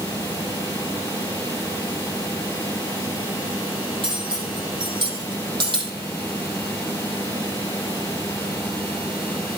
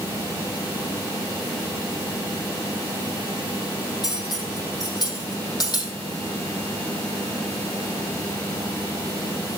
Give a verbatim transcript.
(no speech)